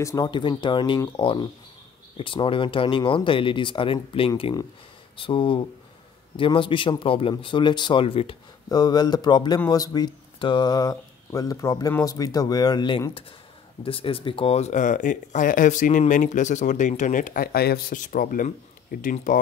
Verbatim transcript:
It's not even turning on. It's not even turning on. The L E Ds aren't blinking. So there must be some problem. So let's solve it. Uh, well, the problem was with the well, the problem was with the wear length. This is because uh, I, I have seen in many places over the internet. I, I have such problem. It didn't power.